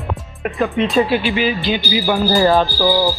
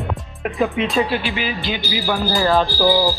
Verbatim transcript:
इसका पीछे के की भी गेट भी बंद है यार, तो